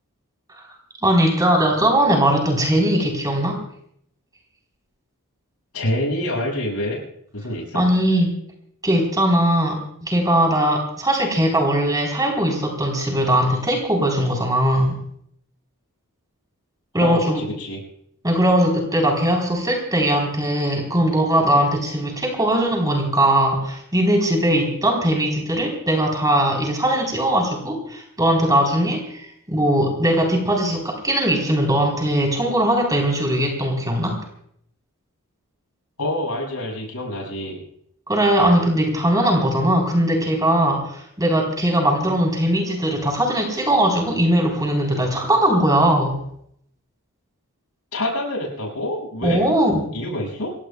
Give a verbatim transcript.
아니, 있잖아. 내가 저번에 말했던 제니 걔 기억나? 제니 알지? 왜? 무슨 일 있어? 아니, 걔 있잖아. 걔가 나, 사실 걔가 원래 살고 있었던 집을 나한테 테이크오버 해준 거잖아. 어, 그치, 그래가지고, 그치. 아니, 그래가지고 그때 나 계약서 쓸 때 얘한테, 그럼 너가 나한테 집을 테이크오버 해주는 거니까, 니네 집에 있던 데미지들을 내가 다 이제 사진을 찍어가지고, 너한테 나중에, 뭐, 내가 디파짓으로 깎이는 게 있으면 너한테 청구를 하겠다 이런 식으로 얘기했던 거 기억나? 어, 알지, 알지. 기억나지. 그래, 아니, 근데 이게 당연한 거잖아. 근데 걔가, 내가 걔가 만들어 놓은 데미지들을 다 사진을 찍어가지고 이메일로 보냈는데 날 차단한 거야. 차단을 했다고? 왜? 어, 이유가 있어?